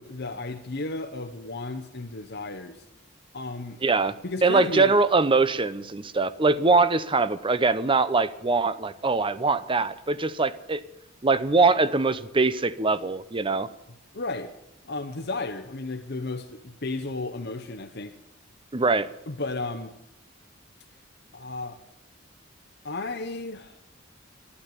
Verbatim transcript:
the idea of wants and desires. Um, yeah, and like general emotions and stuff. Like want is kind of a, again, not like want like, oh, I want that, but just like it, like want at the most basic level, you know? Right. Um, desire. I mean, like the most basal emotion, I think. Right. But um, uh, I